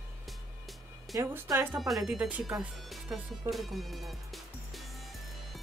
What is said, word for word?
Me gusta esta paletita, chicas. Está súper recomendada.